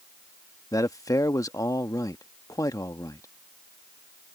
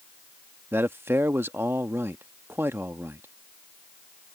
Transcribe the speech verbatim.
That affair was all right, quite all right.